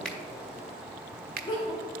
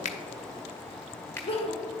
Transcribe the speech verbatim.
Wait.